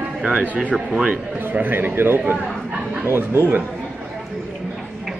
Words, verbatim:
Guys, use your point. He's trying to get open. No one's moving.